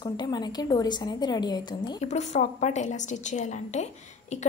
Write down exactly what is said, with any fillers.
కుంటే మనకి డోరీస్ అనేది రెడీ అవుతుంది. ఇప్పుడు ఫ్రాక్ పార్ట్ ఎలా స్టిచ్ చేయాలంటే ఇక్కడ